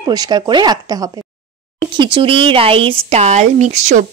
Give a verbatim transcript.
পরিষ্কার করে রাখতে হবে। খিচুড়ি, রাইস, ডাল, মিক্স সবজি